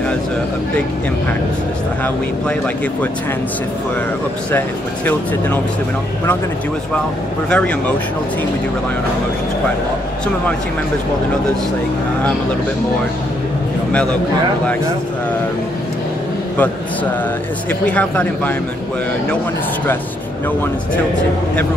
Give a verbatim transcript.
has a, a big impact as to how we play. Like if we're tense, if we're upset, if we're tilted, then obviously we're not we're not going to do as well. We're a very emotional team. We do rely on our emotions quite a lot. Some of my team members more than others. Like I'm a little bit more, you know, mellow, calm, relaxed. Um, but uh, if we have that environment where no one is stressed, no one is tilted, everyone